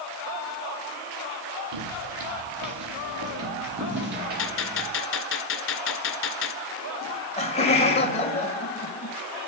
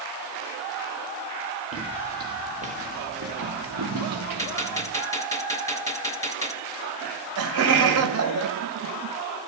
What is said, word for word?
(no speech)